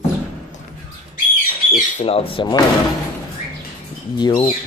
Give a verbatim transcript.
esse final de semana e eu